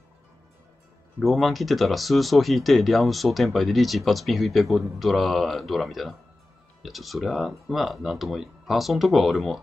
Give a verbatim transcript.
ローマン切ってたら数層引いて、リャンウソーテンパイでリーチ一発ピンフイペコドラ、ドラみたいな。いや、ちょっとそれは、まあ、なんともいい。パーソンとこは俺も